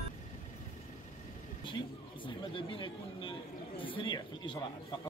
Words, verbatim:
شيء يستحمد بنا يكون سريع في الاجراءات فقط.